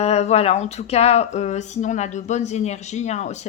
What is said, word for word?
Euh, voilà, en tout cas, euh, sinon on a de bonnes énergies, hein,